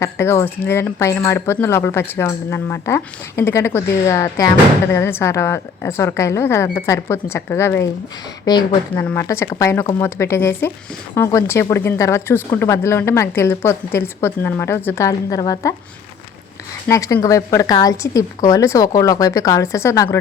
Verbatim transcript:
కరెక్ట్గా వస్తుంది, లేదంటే పైన మాడిపోతుంది, లోపల పచ్చిగా ఉంటుంది అనమాట. ఎందుకంటే కొద్దిగా తేమ ఉంటుంది కదా సొర సొరకాయలో, అదంతా సరిపోతుంది, చక్కగా వేగి వేగిపోతుంది అనమాట. చక్క పైన ఒక మూత పెట్టేసేసి కొంచెంసేపు ఉడికిన తర్వాత చూసుకుంటూ మధ్యలో ఉంటే మనకు తెలిసిపోతుంది తెలిసిపోతుంది అనమాట. కొంచెం కాలిన తర్వాత నెక్స్ట్ ఇంకోవైపు కూడా కాల్చి తిప్పుకోవాలి. సో ఒకళ్ళు ఒకవైపు కాలుస్తారు. సో నాకు